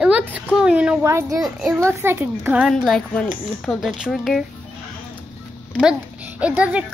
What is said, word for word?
It looks cool, you know why? It looks like a gun, like when you pull the trigger. But it doesn't